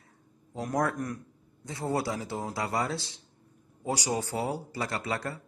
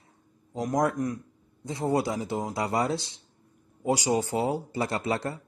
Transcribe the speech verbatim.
Ο Μάρτιν δεν φοβόταν τον Ταβάρες, όσο ο Φαουλ, πλάκα-πλάκα.